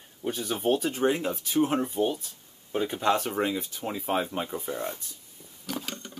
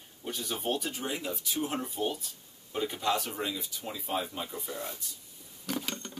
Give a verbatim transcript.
which is a voltage rating of two hundred volts, but a capacitive rating of twenty-five microfarads.